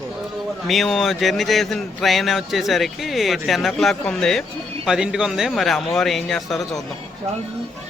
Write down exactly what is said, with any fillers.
మేము జర్నీ చేసిన ట్రైన్ వచ్చేసరికి టెన్ ఓ క్లాక్ ఉంది, పదింటికి ఉంది. మరి అమ్మవారు ఏం చేస్తారో చూద్దాం.